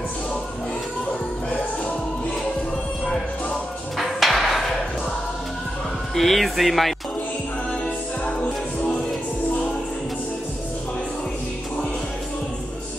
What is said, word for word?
Easy, my.